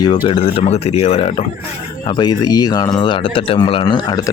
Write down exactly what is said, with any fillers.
ഒക്കെ എടുത്തിട്ട് നമുക്ക് തിരികെ വരാം കേട്ടോ. അപ്പോൾ ഇത് ഈ കാണുന്നത് അടുത്ത ടെമ്പിളാണ്. അടുത്ത